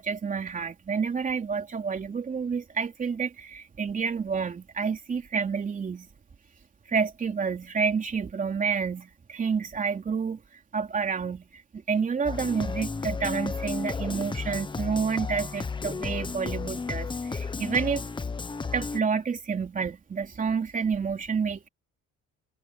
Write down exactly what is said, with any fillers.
touches my heart. Whenever I watch a Bollywood movies, I feel that Indian warmth. I see families, festivals, friendship, romance, things I grew up around. And you know the music, the dancing, the emotions, no one does it the way Bollywood does. Even if the plot is simple, the songs and emotion make